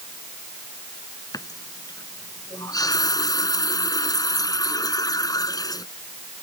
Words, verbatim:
(no speech)